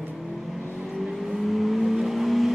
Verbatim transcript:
(no speech)